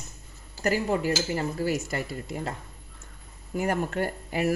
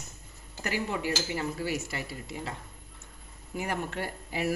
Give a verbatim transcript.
ഇത്രയും പൊടികൾ പിന്നെ നമുക്ക് വേസ്റ്റായിട്ട് കിട്ടിയണ്ട. ഇനി നമുക്ക് എണ്ണ